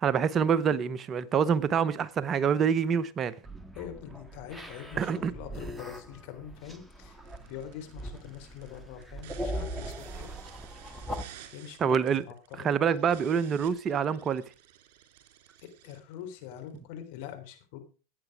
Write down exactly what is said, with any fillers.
انا بحس انه بيفضل مش التوازن بتاعه مش احسن حاجه، بيفضل يجي يمين وشمال. ايه يا ابني، انت عارف عارف مشاكل القطر البرازيل كمان، فاهم؟ بيقعد يسمع صوت الناس اللي بره، فاهم؟ مش عارف يسمع. هي مش طب ال... فكرة ال... عبقرية. خلي بالك بقى، بيقول ان الروسي اعلام كواليتي. إيه، الروسي علوم كواليتي؟ لا مش الروسي.